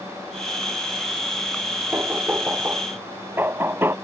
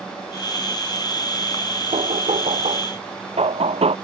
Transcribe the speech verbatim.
(no speech)